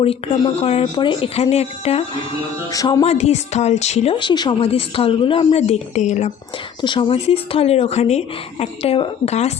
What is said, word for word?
পরিক্রমা করার পরে এখানে একটা সমাধিস্থল ছিল, সেই সমাধিস্থলগুলো আমরা দেখতে গেলাম। তো সমাধিস্থলের ওখানে একটা গাছ